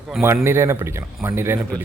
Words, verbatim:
മണ്ണിരേനെ പിടിക്കണം. മണ്ണിരേനെ പിടിച്ച്